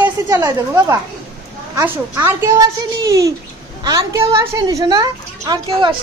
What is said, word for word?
AC চালাই দেবো বাবা আসো আর কেউ আসেনি আর কেউ আসেনি শোনা আর কেউ আসে